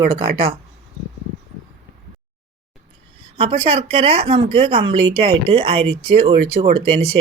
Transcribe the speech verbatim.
കൊടുക്കാം കേട്ടോ. അപ്പോൾ ശർക്കര നമുക്ക് കംപ്ലീറ്റ് ആയിട്ട് അരിച്ച് ഒഴിച്ച് കൊടുത്തതിന് ശേഷം